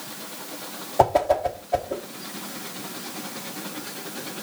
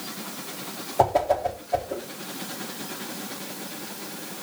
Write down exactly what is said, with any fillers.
(no speech)